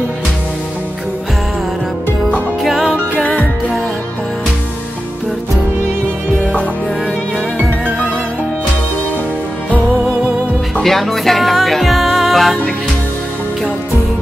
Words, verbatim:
Ku harap kau kan dapat bertemu dengannya. Oh, pianonya enak ya, klasik.